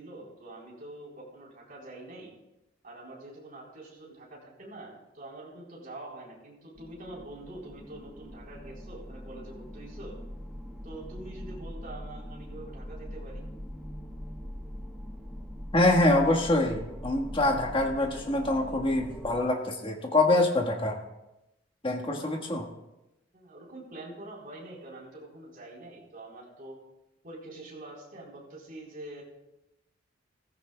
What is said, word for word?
ছিল তো আমি তো কখনো ঢাকা যাই নাই। আর আমার যেহেতু কোনো আত্মীয় স্বজন ঢাকা থাকে না, তো আমার কিন্তু যাওয়া হয় না। কিন্তু তুমি তো আমার বন্ধু, তুমি তো নতুন ঢাকা গেছো, মানে কলেজে ভর্তি হইছো। তো তুমি যদি বলতা আমার আমি কিভাবে ঢাকা যেতে পারি। হ্যাঁ হ্যাঁ, অবশ্যই। আমি তো ঢাকা আসবে এটা শুনে তো আমার খুবই ভালো লাগতেছে। তো কবে আসবে ঢাকা? প্ল্যান করছো কিছু? হ্যাঁ, ওরকম প্ল্যান করা হয় নাই, কারণ আমি তো কখনো যাই নাই। তো আমার তো পরীক্ষা শেষ হলো আজকে, আমি ভাবতেছি যে